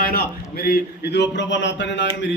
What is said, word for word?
ఆయన మీరు ఇదిగో ప్రభా నా తండ్రి నాయన మీరు